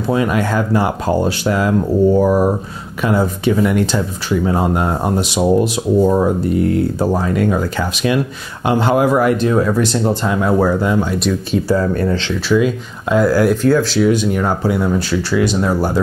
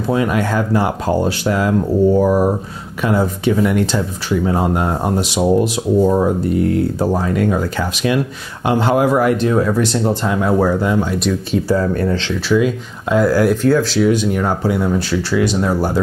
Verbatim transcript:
point, I have not polished them or kind of given any type of treatment on the on the soles or the the lining or the calf skin. Um, however, I do every single time I wear them, I do keep them in a shoe tree. I, if you have shoes and you're not putting them in shoe trees and they're leather